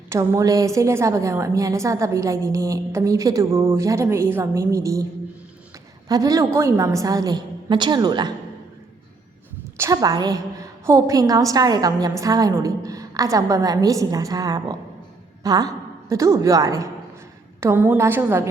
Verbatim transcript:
ဒေါ်မိုးလည်းစိတ်လက်စားပကံကိုအမြန်လက်စားတက်ပေးလိုက်သည်နဲ့သမီးဖြစ်သူကိုရတမေအေးစွာမင်းမိသည်ဘာဖြစ်လို့ကိုယ့်အိမ်မှာမစားလဲမချက်လို့လားချက်ပါတယ်ဟိုဖင်ကောင်းစတာတဲ့ကောင်ကြီးကမစားနိုင်လို့လေအားကြောင့်ပတ်မှန်အမေးစီလာစားရတာပေါ့ဘာဘသူ့ကိုပြောရလဲဒေါ်မိုးနားရှုပ်စွာ